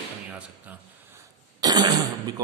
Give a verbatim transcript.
नहीं आ सकता बिकॉज